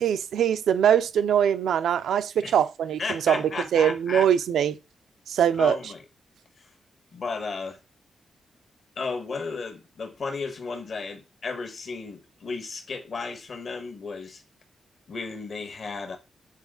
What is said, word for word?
he's he's the most annoying man. I, I switch off when he comes on because he annoys me so much. Oh but uh, uh, one of the, the funniest ones I had ever seen, at least skit-wise from them, was when they had